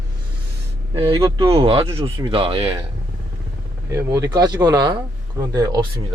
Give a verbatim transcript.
예, 이것도 아주 좋습니다. 예, 예, 뭐 어디 까지거나 그런 데 없습니다.